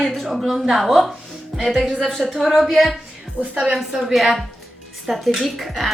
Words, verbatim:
też oglądało. Także zawsze to robię. Ustawiam sobie statywik